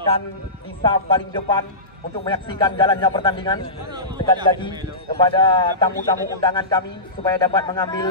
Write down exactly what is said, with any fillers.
Dan bisa paling depan untuk menyaksikan jalannya pertandingan. Sekali lagi kepada tamu-tamu undangan kami supaya dapat mengambil